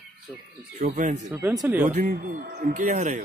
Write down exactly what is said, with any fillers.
Show pencil show pencil दो दिन इनके यहाँ रहे।